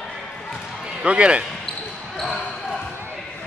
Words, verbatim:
Go get it.